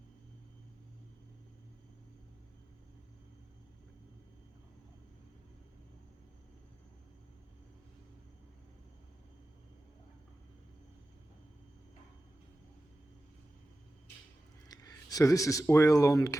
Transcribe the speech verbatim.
So this is oil on